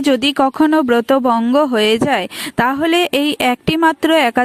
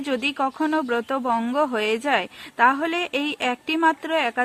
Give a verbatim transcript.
যদি কখনো ব্রত ভঙ্গ হয়ে যায় তাহলে এই একটি মাত্র একাদশী